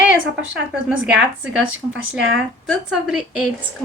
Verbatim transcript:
Eu sou apaixonada pelos meus gatos e gosto de compartilhar tudo sobre eles com